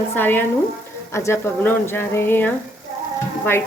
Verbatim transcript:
ਸਾਰਿਆਂ ਨੂੰ। ਅੱਜ ਆਪਾਂ ਬਣਾਉਣ ਜਾ ਰਹੇ ਹਾਂ ਵਾਈਟ